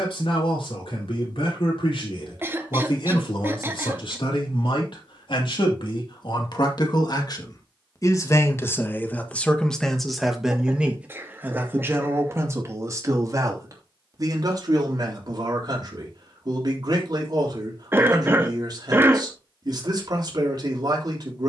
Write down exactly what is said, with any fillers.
Perhaps now also can be better appreciated what the influence of such a study might and should be on practical action. It is vain to say that the circumstances have been unique and that the general principle is still valid. The industrial map of our country will be greatly altered a hundred years hence. Is this prosperity likely to grow?